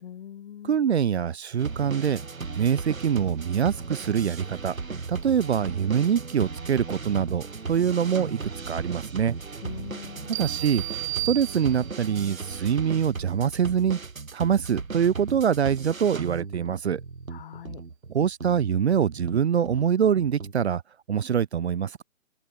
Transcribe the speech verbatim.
うーん。訓練や習慣で明晰夢を見やすくするやり方、例えば夢日記をつけることなどというのもいくつかありますね。うん。ただし、ストレスになったり睡眠を邪魔せずに試すということが大事だと言われています。はい。こうした夢を自分の思い通りにできたら面白いと思いますか？